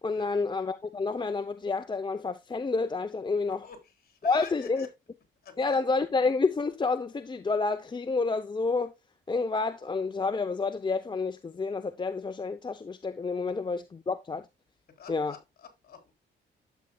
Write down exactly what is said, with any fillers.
Und dann äh, war ich dann noch mehr, dann wurde die Yacht da irgendwann verpfändet. Da habe ich dann irgendwie noch, Oh, wollte ich irgendwie, ja, dann soll ich da irgendwie fünftausend Fidschi-Dollar kriegen oder so, irgendwas. Und habe ich aber bis heute die Hälfte von nicht gesehen. Das hat der sich wahrscheinlich in die Tasche gesteckt in dem Moment, wo er mich geblockt hat. Ja,